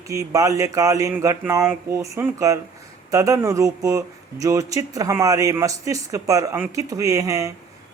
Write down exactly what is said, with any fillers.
की बाल्यकालीन घटनाओं को सुनकर तदनुरूप जो चित्र हमारे मस्तिष्क पर अंकित हुए हैं